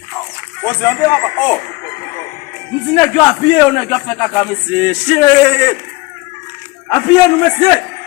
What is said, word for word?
我想这个吧，哦，你今天叫阿皮，我那叫发卡卡米西，是，阿皮，你们是。